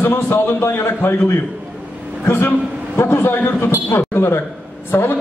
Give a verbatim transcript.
Kızımın sağlığından yana kaygılıyım. Kızım dokuz aydır tutuklu olarak sağlık